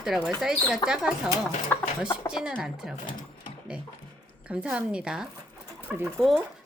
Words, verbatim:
더라고요. 사이즈가 작아서 어, 쉽지는 않더라고요. 네, 감사합니다. 그리고